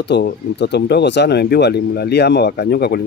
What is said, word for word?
Mtoto mtoto mdogo sana, maybe walimlalia ama wakanyonga.